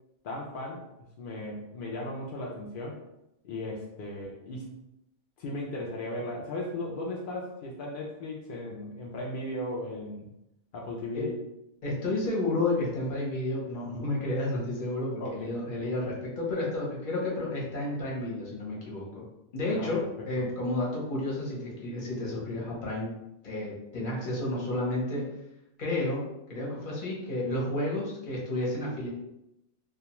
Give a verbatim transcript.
tan fan, pues, me, me llama mucho la atención y, este, y sí me interesaría verla. ¿Sabes dó- dónde estás? Si está en Netflix, en, en Prime Video, en Apple T V. Eh, Estoy seguro de que está en Prime Video, no, no me creas, no estoy seguro porque he Ok. leído, he leído al respecto, pero esto creo que pro- está en Prime Video, si no me equivoco. De Ah, hecho, eh, perfecto. como dato curioso, si te, inscri- si te suscribes a Prime, eh, tienes acceso no solamente, creo, creo que fue así, que los juegos que estuviesen afiliados